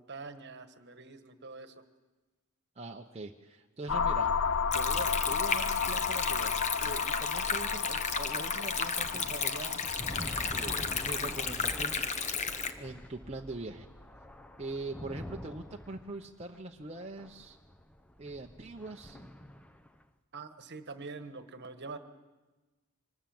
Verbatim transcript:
montaña, senderismo y todo eso. Ah, ok. Entonces, mira, te voy a, te voy a dar un plan para que veas. Eh, y también te dicen, la última pregunta antes de desarrollar mi recomendación en tu plan de viaje. Eh, por ejemplo, ¿te gusta, por ejemplo, visitar las ciudades eh, antiguas? Ah, sí, también lo que me llama